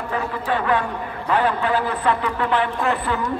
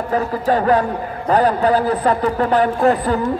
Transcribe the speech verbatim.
dari kejauhan bayang-bayangi satu pemain Kosim